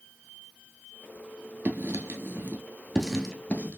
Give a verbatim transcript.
(no speech)